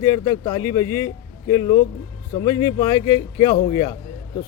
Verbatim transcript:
देर तक ताली बजी कि लोग समझ नहीं पाए कि क्या हो गया। तो